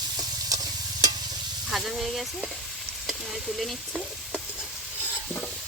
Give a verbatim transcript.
ভাজা হয়ে গেছে, তুলে নিচ্ছি।